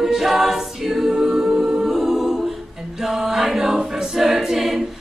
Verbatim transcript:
Just you, and I know for certain